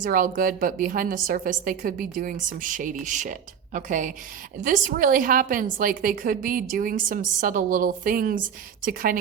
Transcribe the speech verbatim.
are all good, but behind the surface, they could be doing some shady shit. Okay, this really happens. Like, they could be doing some subtle little things to kind of